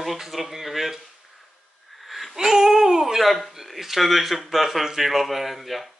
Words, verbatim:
ruky zrobimy wier. Uuu, jak sprzedaj się Breath of the Wild, ja.